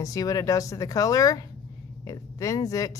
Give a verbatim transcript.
And see what it does to the color? It thins it